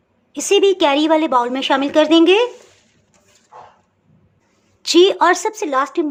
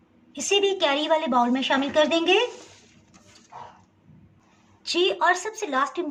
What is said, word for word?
इसे भी कैरी वाले बाउल में शामिल कर देंगे जी। और सबसे लास्ट में